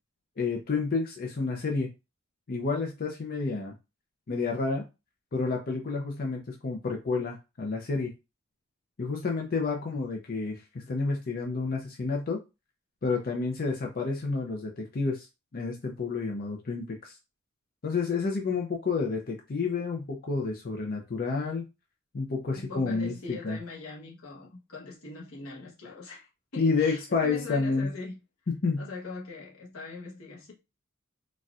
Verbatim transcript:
Eh, Twin Peaks es una serie. Igual está así media, media rara, pero la película justamente es como precuela a la serie. Y justamente va como de que están investigando un asesinato, pero también se desaparece uno de los detectives en este pueblo llamado Twin Peaks. Entonces es así como un poco de detective, un poco de sobrenatural, un poco Un así poco como de C S I mística. Miami con, con Destino Final mezclados. Y de Más X-Files o menos también. así. O sea, como que estaba en investigación.